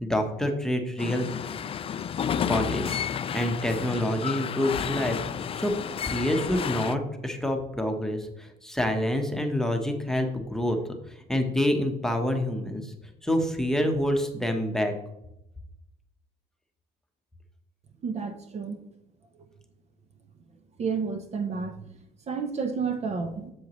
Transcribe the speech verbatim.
Doctor treat real causes and technology improves life. So fear should not stop progress. Silence and logic help growth and they empower humans. So fear holds them back. That's true. Fear holds them back. Science does not uh,